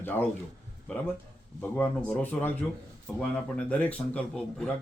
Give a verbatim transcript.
જાળવજો, બરાબર. ભગવાનનો ભરોસો રાખજો, ભગવાન આપણને દરેક સંકલ્પો પૂરા